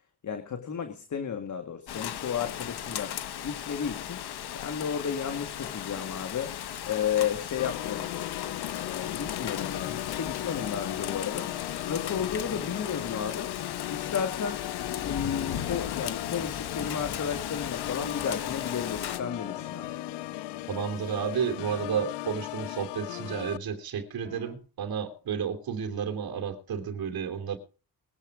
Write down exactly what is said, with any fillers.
Yani katılmak istemiyorum daha doğrusu. Senin çoğu arkadaşım da gitmediği için ben de orada yanlış tutacağım abi. Ee, şey yapmıyorum. Gitmiyorum abi. İşte gitmedim daha önce bu arada. Nasıl olduğunu da bilmiyorum abi. İstersen yani konuşup benim arkadaşlarımla falan bir dahakine gidelim. Sen bilirsin abi. Tamamdır abi. Bu arada konuştuğumuz sohbet için ayrıca teşekkür ederim. Bana böyle okul yıllarımı arattırdın, böyle onlar